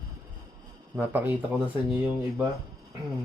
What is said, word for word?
Napakita ko na sa inyo yung iba.